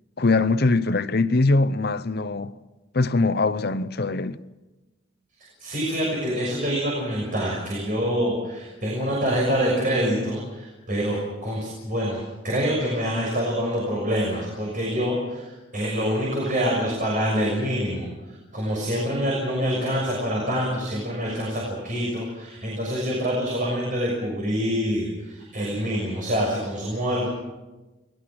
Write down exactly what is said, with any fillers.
cuidar mucho su historial crediticio, más no, pues como abusar mucho de él. Sí, fíjate que eso te iba a comentar, que yo tengo una tarjeta de crédito, pero con, bueno, creo que me han estado dando problemas, porque yo eh, lo único que hago es pagarle el mínimo. Como siempre me- no me alcanza para tanto, siempre me alcanza poquito, entonces yo trato solamente de cubrir el mínimo. O sea, si consumo algo